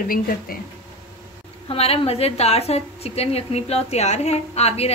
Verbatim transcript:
Serving करते हैं। हमारा मज़ेदार सा चिकन यखनी पुलाव तैयार है। आप ये